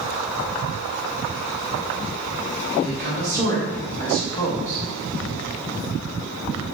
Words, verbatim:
They kind of sort, I suppose.